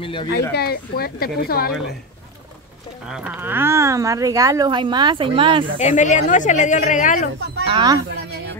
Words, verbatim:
Ahí te, pues, te puso algo. Ah, okay. Ah, más regalos, hay más, hay más. Emilia anoche le dio el regalo. Ah.